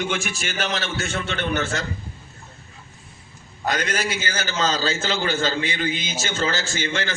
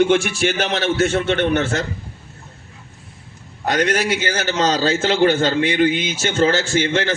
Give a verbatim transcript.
వచ్చి చేద్దామనే ఉద్దేశంతోనే ఉన్నారు సార్. అదేవిధంగా ఇంకేంటంటే మా రైతులకు కూడా సార్ మీరు ఈ ఇచ్చే ప్రోడక్ట్స్ ఏవైనా